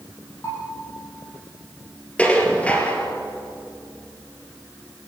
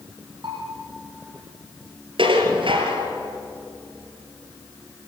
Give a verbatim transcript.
(no speech)